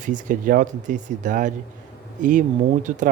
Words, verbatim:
física de alta intensidade e muito trabalho.